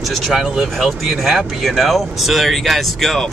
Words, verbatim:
Just trying to live healthy and happy, you know? So there you guys go.